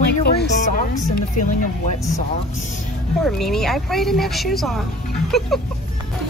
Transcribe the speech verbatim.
When you're wearing socks and the feeling of wet socks. Poor Mimi, I probably didn't have shoes on.